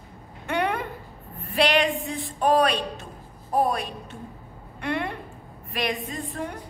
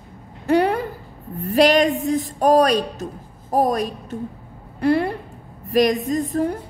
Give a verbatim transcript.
um vezes oito, oito. um vezes um,